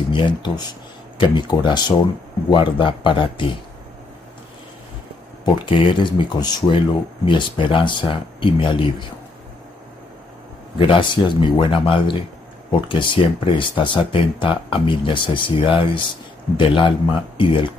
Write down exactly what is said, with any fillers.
sentimientos que mi corazón guarda para ti. Porque eres mi consuelo, mi esperanza y mi alivio. Gracias, mi buena madre, porque siempre estás atenta a mis necesidades del alma y del cuerpo.